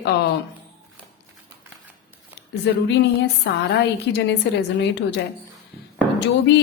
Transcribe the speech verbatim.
ज़रूरी नहीं है सारा एक ही जने से रेजोनेट हो जाए। जो भी